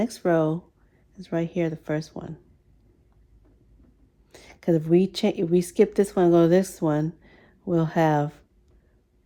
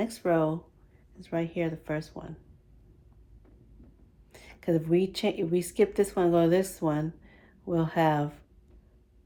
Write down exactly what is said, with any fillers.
Next row is right here, the first one. Because if we change, if we skip this one and go to this one, we'll have